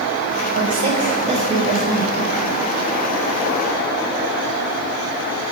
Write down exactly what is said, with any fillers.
or six, this week is nine.